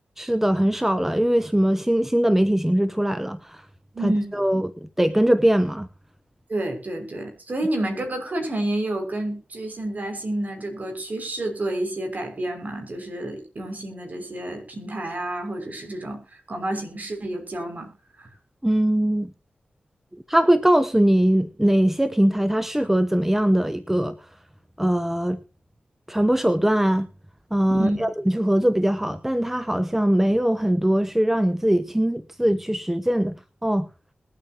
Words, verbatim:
是的，很少了，因为什么新新的媒体形式出来了，它嗯，就得跟着变嘛。对对对，所以你们这个课程也有根据现在新的这个趋势做一些改变嘛？就是用新的这些平台啊，或者是这种广告形式有教吗？嗯，它会告诉你哪些平台它适合怎么样的一个呃传播手段，呃，嗯。要怎么去合作比较好，但它好像没有很多是让你自己亲自去实践的。哦，